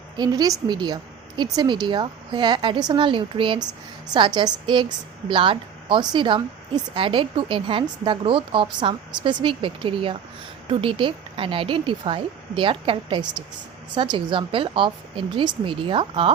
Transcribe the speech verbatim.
Enriched media. It's a media where additional nutrients such as eggs, blood, or serum is added to enhance the growth of some specific bacteria to detect and identify their characteristics. Such example of enriched media are